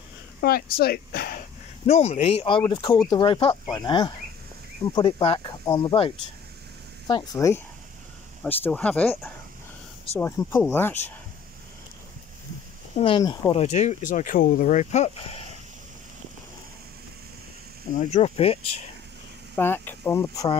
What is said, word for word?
Right, so normally I would have coiled the rope up by now and put it back on the boat. Thankfully I still have it, so I can pull that, and then what I do is I coil the rope up and I drop it back on the prow